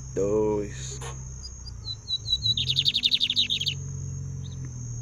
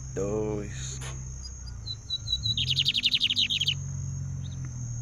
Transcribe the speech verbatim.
dois.